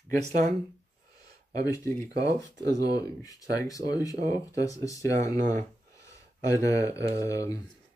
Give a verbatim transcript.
gestern habe ich die gekauft, also ich zeige es euch auch. Das ist ja eine, eine ähm,